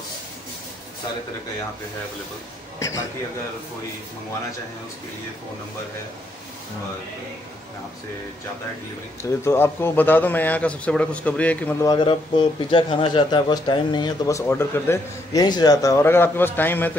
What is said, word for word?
सारे तरह का यहाँ पे है अवेलेबल। बाकी अगर कोई मंगवाना चाहें उसके लिए फ़ोन नंबर है और आपसे जाता है डिलीवरी। तो, तो आपको बता दूं मैं यहाँ का सबसे बड़ा खुशखबरी है कि मतलब अगर आप पिज़्ज़ा खाना चाहते हैं, आपके पास टाइम नहीं है तो बस ऑर्डर कर दें, यहीं से जाता है। और अगर आपके पास टाइम है तो